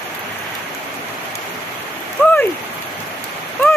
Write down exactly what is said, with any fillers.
Hoy!